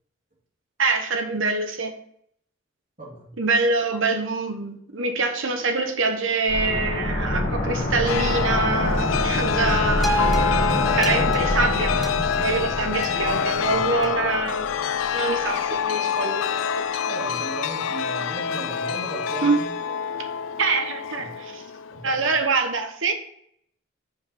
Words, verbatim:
Eh, sarebbe bello, sì. Vabbè. Bello, bel- mm, mi piacciono, sai, quelle spiagge acqua cristallina, già carente sabbia, io la sabbia spiaggia, non, non, non mi sazia, non mi sfoglia. Eh, sembra un'ottima un'ottima cosa. Quando partiamo? Mm. Eh, allora guarda, se